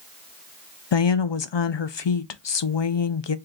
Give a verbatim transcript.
Diana was on her feet, swaying